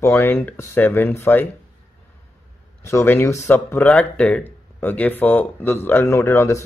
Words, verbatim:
point seven five. So when you subtract it, okay, for those, I'll note it on this